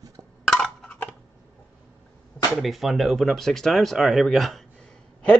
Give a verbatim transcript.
It's going to be fun to open up six times. All right, here we go. Head